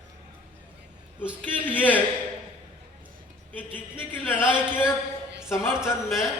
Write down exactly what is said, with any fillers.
उसके लिए ये जीतने की लड़ाई के समर्थन में